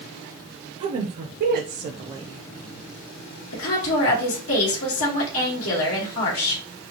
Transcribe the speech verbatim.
Heaven forbid, Cybele. The contour of his face was somewhat angular and harsh.